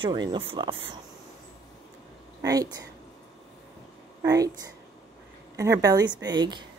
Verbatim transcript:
join the fluff. Right? Right? And her belly's big.